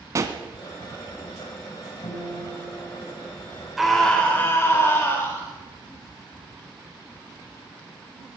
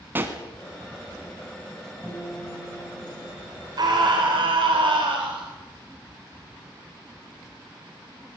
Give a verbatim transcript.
Ah!